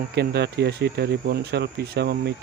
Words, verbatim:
Mungkin radiasi dari ponsel bisa memicu